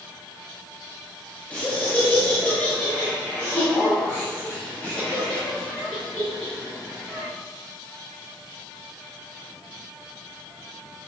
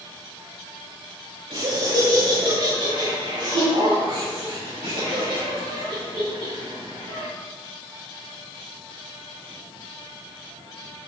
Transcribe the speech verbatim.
(no speech)